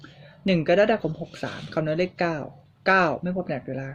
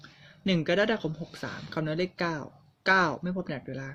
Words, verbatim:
หนึ่งก็ได้ของหกสามคำนวณเลขเก้าเก้าไม่พบในหลักเวลา